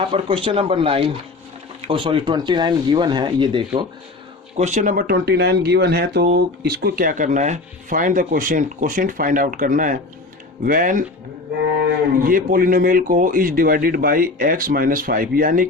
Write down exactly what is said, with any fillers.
यहाँ पर question number nine ओ sorry twenty nine given है। ये देखो question number twenty nine given है, तो इसको क्या करना है, find the quotient quotient find out करना है। व्हेन ये पोलिनोमियल को is divided by x minus five, यानी